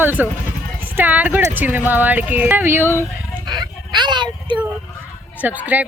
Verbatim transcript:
Also star కూడా వచ్చింది మా వాడికి. Love you. I love to subscribe